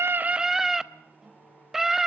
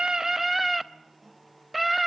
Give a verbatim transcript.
(no speech)